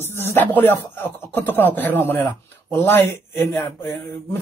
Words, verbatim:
saddex boqol iyo konton kun oo ku xirnaa malena wallahi